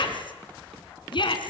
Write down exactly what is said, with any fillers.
Yes!